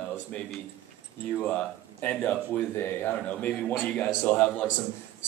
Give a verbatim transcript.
Maybe you uh, end up with a, I don't know, maybe one of you guys will have like some